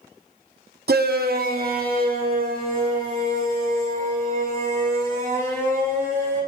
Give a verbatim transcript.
(no speech)